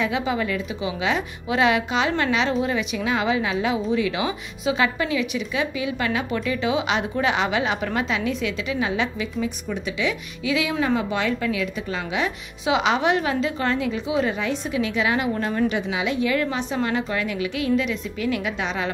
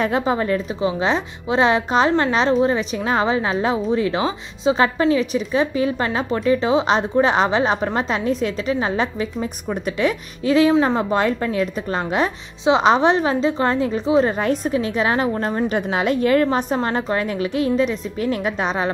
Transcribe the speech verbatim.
சிகப்பு அவல் எடுத்துக்கோங்க. ஒரு கால் மணி நேரம் ஊற வச்சிங்கன்னா அவல் நல்லா ஊறிடும். ஸோ கட் பண்ணி வச்சுருக்க பீல் பண்ண பொட்டேட்டோ அது கூட அவல் அப்புறமா தண்ணி சேர்த்துட்டு நல்லா குவிக் மிக்ஸ் கொடுத்துட்டு இதையும் நம்ம பாயில் பண்ணி எடுத்துக்கலாங்க. ஸோ அவல் வந்து குழந்தைங்களுக்கு ஒரு ரைஸுக்கு நிகரான உணவுன்றதுனால ஏழு மாதமான குழந்தைங்களுக்கு இந்த ரெசிபியை நீங்கள் தாராளமாக